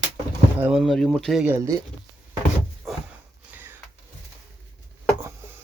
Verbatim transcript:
Hayvanlar yumurtaya geldi.